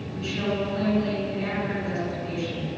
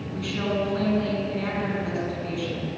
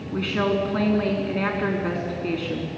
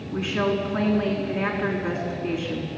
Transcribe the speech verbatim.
we showed plainly, in after investigation,